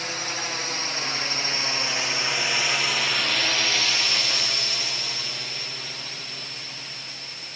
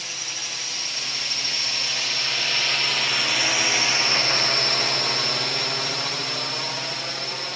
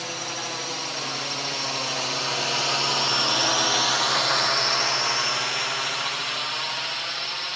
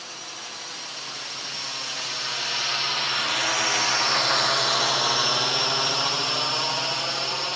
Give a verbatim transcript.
(no speech)